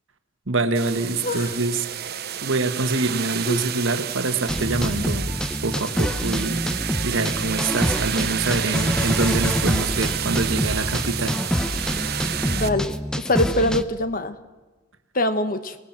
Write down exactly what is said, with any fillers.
Vale, vale, entonces voy a conseguirme algo celular para estarte llamando poco a poco y, y saber cómo estás, al menos saber en, en dónde nos podemos ver cuando llegue a la capital. Dale, estaré esperando tu llamada. Te amo mucho.